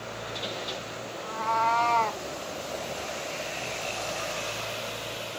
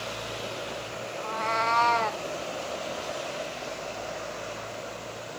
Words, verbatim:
(no speech)